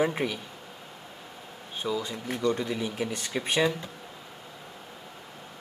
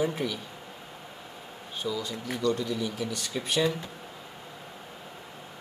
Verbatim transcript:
country. So simply go to the link in description